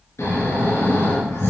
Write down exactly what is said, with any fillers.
(no speech)